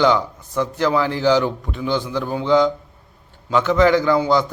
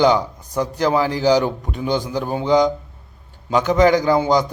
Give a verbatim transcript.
సత్యవాణి గారు పుట్టినరోజు సందర్భంగా మక్కపేట గ్రామ వాస్తవ్యులు